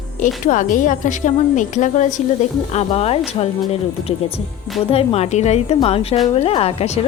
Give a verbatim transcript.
একটু আগেই আকাশ কেমন মেঘলা করা ছিল, দেখুন আবার ঝলমলে রোদ উঠে গেছে। বোধহয় মাটির হাঁড়িতে মাংস হবে বলে আকাশের